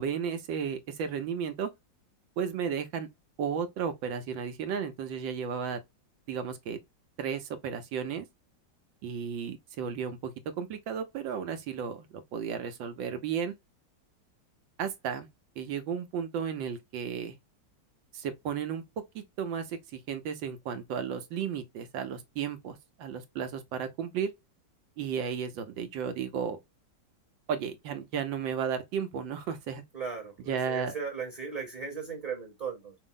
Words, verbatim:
ven ese ese rendimiento, pues me dejan otra operación adicional. Entonces ya llevaba, digamos que tres operaciones y se volvió un poquito complicado, pero aún así lo lo podía resolver bien, hasta que llegó un punto en el que se ponen un poquito más exigentes en cuanto a los límites, a los tiempos, a los plazos para cumplir, y ahí es donde yo digo: "Oye, ya ya no me va a dar tiempo", ¿no? O sea, Claro, la ya exigencia la exi la exigencia se incrementó entonces.